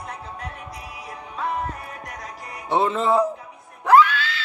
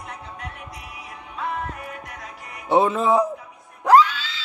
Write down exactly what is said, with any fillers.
Oh no!